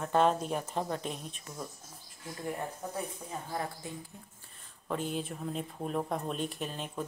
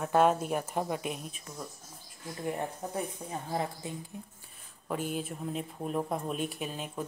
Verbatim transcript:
हटा दिया था बट यहीं छूट छूट गया था, तो इसको यहाँ रख देंगे। और ये जो हमने फूलों का होली खेलने को